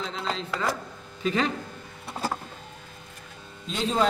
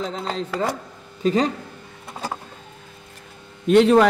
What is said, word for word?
लगाना है इस तरह, ठीक है। ये जो